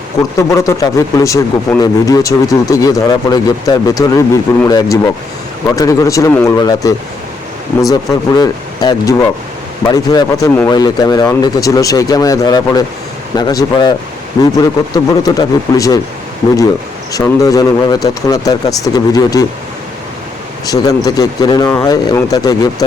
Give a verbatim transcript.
কর্তব্যরত ট্রাফিক পুলিশের গোপনে ভিডিও ছবি তুলতে গিয়ে ধরা পড়ে গ্রেপ্তার বেথরের বীরপুর মোড়ে এক যুবক। ঘটনাটি ঘটেছিল মঙ্গলবার রাতে। মুজফ্ফরপুরের এক যুবক বাড়ি ফেরার পথে মোবাইলে ক্যামেরা অন রেখেছিল। সেই ক্যামেরায় ধরা পড়ে নাকাশিপাড়া বীরপুরে কর্তব্যরত ট্রাফিক পুলিশের ভিডিও। সন্দেহজনকভাবে তৎক্ষণাৎ তার কাছ থেকে ভিডিওটি সেখান থেকে কেড়ে নেওয়া হয় এবং তাকে গ্রেপ্তার